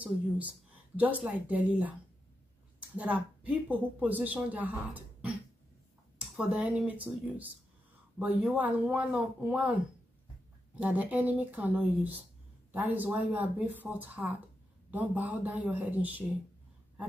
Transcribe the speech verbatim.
to use. Just like Delilah, there are people who position their heart for the enemy to use, but you are one of one that the enemy cannot use. That is why you are being fought hard. Don't bow down your head in shame. I